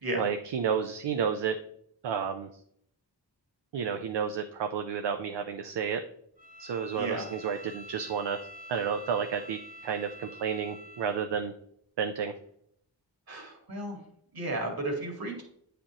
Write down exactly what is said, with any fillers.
Yeah. Like, he knows he knows it. Um, you know, he knows it probably without me having to say it. So it was one of those Yeah. things where I didn't just wanna I don't know, it felt like I'd be kind of complaining rather than venting. Well, yeah, but if you've reached